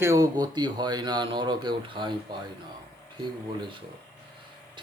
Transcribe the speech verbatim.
কেউ গতি হয় না, নরকেও ঠাঁই পায় না। ঠিক বলেছ।